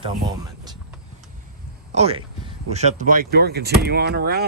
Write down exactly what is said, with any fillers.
the moment. Okay, we'll shut the bike door and continue on around.